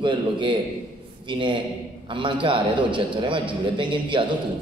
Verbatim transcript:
quello che viene a mancare ad oggi a Torre Maggiore venga inviato tutto